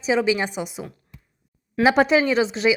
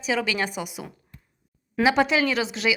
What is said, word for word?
robienia sosu. Na patelni rozgrzej